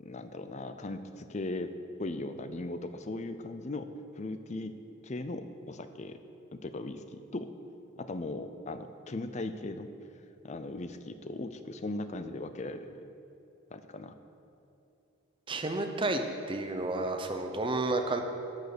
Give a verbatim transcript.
なんだろうな、柑橘系っぽいようなリンゴとかそういう感じのフルーティー系のお酒というかウイスキーと、あとはもう、あの、煙たい系の、あのウイスキーと大きくそんな感じで分けられる感じかな。煙たいっていうのは、その、どんな感